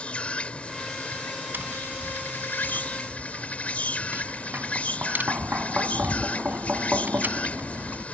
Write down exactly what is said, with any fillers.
(no speech)